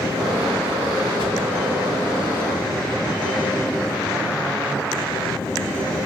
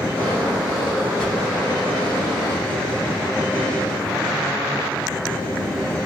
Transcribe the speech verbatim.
(no speech)